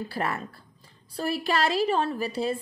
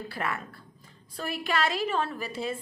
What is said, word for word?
crank. So he carried on with his